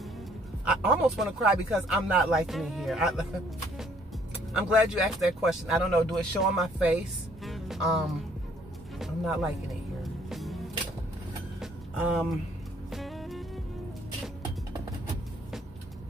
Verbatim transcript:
I almost want to cry because I'm not liking it here. I, I'm glad you asked that question. I don't know. Do it show on my face? Um, I'm not liking it here. Um,